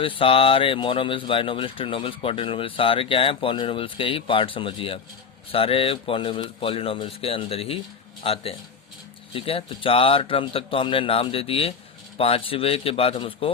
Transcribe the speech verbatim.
सारे मोनोमिल्स, बाइनोमिल्स, ट्रिनोमिल्स, क्वाड्रिनोमिल्स सारे क्या हैं, पॉलिनोमिल्स के ही पार्ट समझिए आप, सारे पॉलिनोमिल्स के अंदर ही आते हैं। ठीक है, तो चार टर्म तक तो हमने नाम दे दिए, पांचवे के बाद हम उसको